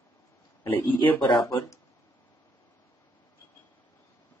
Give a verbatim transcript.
એટલે ઈ એ બરાબર